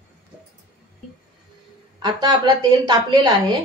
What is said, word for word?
आता आपला तेल तापलेलं आहे.